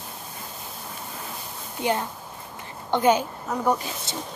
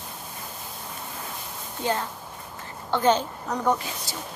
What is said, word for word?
Yeah. Okay, let me go get some.